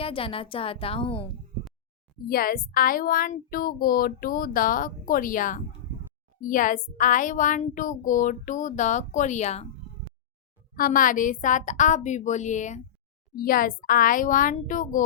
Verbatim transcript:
जाना चाहता हूँ। Yes, I want to go to the Korea. Yes, I want to go to the Korea. हमारे साथ आप भी बोलिए। Yes, I want to go